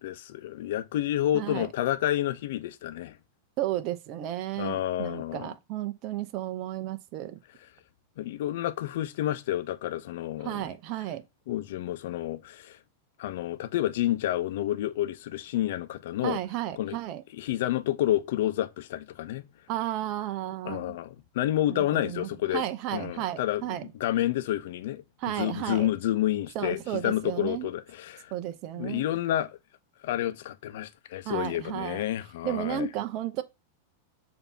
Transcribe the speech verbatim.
ですよ。薬事法とのはい。戦いの日々でしたね。そうですあね。なんか、あ、本当にそう思います。いろんな工夫してましたよ。だからその、はい、はい、当時もその、あの、例えば神社を上り下りするシニアの方の、はい、はい、このはい。膝のところをクローズアップしたりとかね。あああ、何も歌わないんですよ、そわかります。こで。はい、はい、うん、はい、ただ、はい、画面でそういうふうにね、はい、ズ、ズーム、はい。ズームインしそう、て、そうで膝のところをすよね。とで、そうですよねいね。ろんな、あれを使ってましたね、そうはい、いえばはい。ね。でもなんはか本当